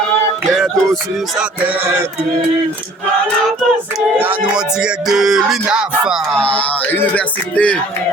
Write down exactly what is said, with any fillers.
Ghetto sur sa tête. Là, nous en direct de l'U N A F, Université